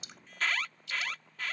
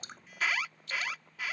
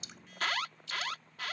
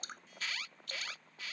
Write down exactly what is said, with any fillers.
(no speech)